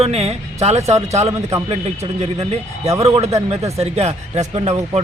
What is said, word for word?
చాలాసార్లు చాలామంది కంప్లైంట్లు ఇచ్చడం జరిగిందండి. ఎవరు కూడా దాని మీద సరిగ్గా రెస్పాండ్ అవ్వకపోవడం